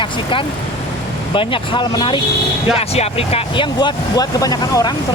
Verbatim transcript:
Saksikan banyak hal menarik ya. Di Asia Afrika yang buat buat kebanyakan orang